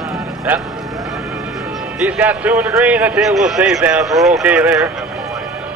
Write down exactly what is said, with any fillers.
Yep. He's got two in the green. That tail will save down, so we're okay there.